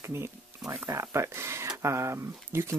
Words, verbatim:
neat like that. But um, you can